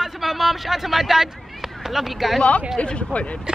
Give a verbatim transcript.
Shout out to my mom, shout out to my dad. I love you guys. Mom, it's disappointed.